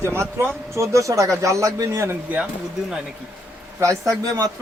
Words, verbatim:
মাত্র চোদ্দশো টাকা, যার লাগবে নিয়ে নেন, বুদ্ধি নাই নাকি। প্রাইস থাকবে মাত্র